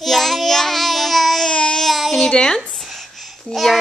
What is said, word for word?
Yeah, yeah, yeah, yeah, yeah. Can you dance? Yeah.